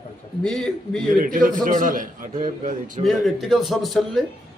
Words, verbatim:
మీ మీ వ్యక్తిగత సమస్యలు మీ వ్యక్తిగత సమస్యల్ని